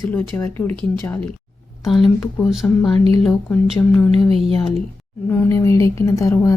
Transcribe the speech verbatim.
Whistle వచ్చే వరకు ఉడికించాలి. తాలింపు కోసం బాండీలో కొంచెం నూనె వేయాలి. నూనె వేడెక్కిన తర్వాత